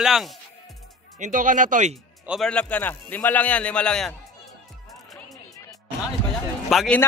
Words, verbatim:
lang. Hinto ka na, Toy. Overlap ka na. Lima lang yan, lima lang yan. Pag ina